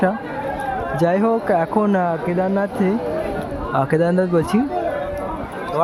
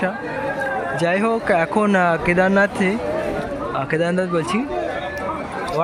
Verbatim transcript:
যাই হোক, এখন কেদারনাথে কেদারনাথ বলছি